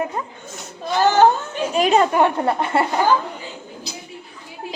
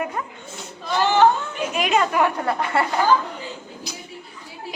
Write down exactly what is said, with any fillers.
এইটা হাত